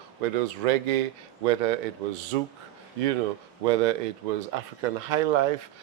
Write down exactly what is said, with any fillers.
whether it was reggae, whether it was zouk, you know, whether it was African high life,